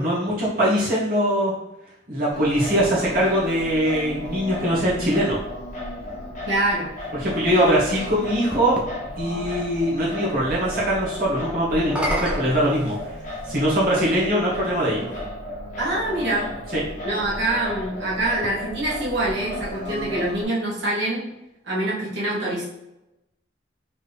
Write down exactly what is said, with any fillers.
No en muchos países lo, la policía se hace cargo de niños que no sean chilenos. Claro. Por ejemplo, yo he ido a Brasil con mi hijo y no he tenido problema en sacarlos solos, nunca me han pedido ningún proceso, les da lo mismo. Si no son brasileños, no es problema de ellos. Ah, mira. Sí. No, acá, acá en Argentina es igual, ¿eh? Esa cuestión de que los niños no salen a menos que estén autorizados.